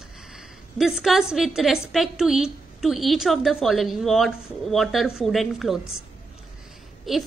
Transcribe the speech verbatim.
Discuss with respect to each to each of the following: what, water, food and clothes. If